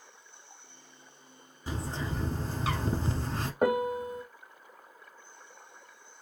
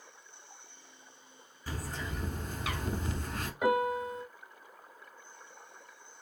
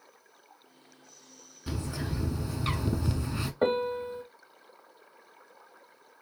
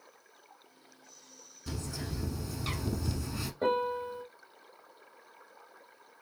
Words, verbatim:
(no speech)